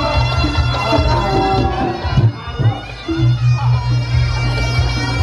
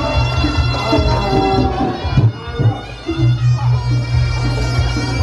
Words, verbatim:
(no speech)